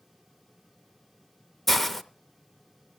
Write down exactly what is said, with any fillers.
(no speech)